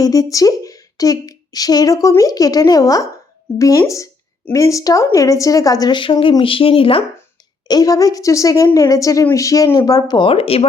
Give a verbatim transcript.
দিয়ে দিচ্ছি ঠিক সেই রকমই কেটে নেওয়া বিনস বিনসটাও নেড়েচেড়ে গাজরের সঙ্গে মিশিয়ে নিলাম। এইভাবে কিছু সেকেন্ড নেড়েচেড়ে মিশিয়ে নেবার পর এবার